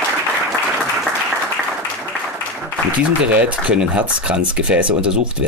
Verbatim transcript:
Mit diesem Gerät können Herzkranzgefäße untersucht werden.